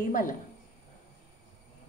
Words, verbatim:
Mala.